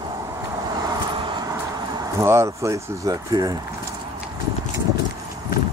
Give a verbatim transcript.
A lot of places up here.